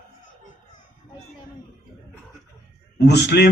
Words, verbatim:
मुस्लिम